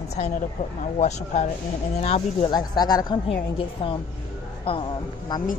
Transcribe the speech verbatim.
container to put my washing powder in, and then I'll be good. Like I said, I gotta come here and get some um my meat